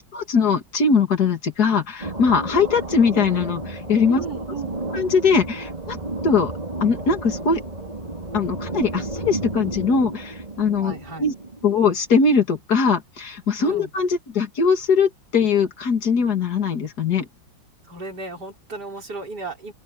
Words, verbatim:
ポーツのチームの方たちが、まあ、ハイタッチみたいなのやりますか、そんな感じで、パッと、あの、なんかすごい、あの、かなりあっさりした感じの、あの、はいはい。キスをしてみるとか、ま、そんなうん。感じで妥協するっていう感じにはならないんですかね？それね、ほんとに面白い。いにゃい